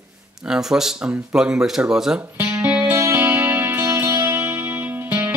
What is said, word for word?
First प्लगिङबाट start भएको छ।